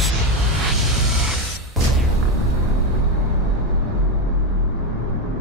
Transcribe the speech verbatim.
(no speech)